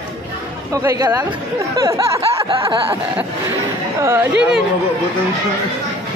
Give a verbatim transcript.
Okay ka lang? Oh,